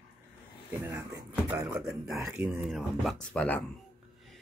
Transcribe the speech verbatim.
Tingnan natin kung gaano kaganda. Kinang box pa lang.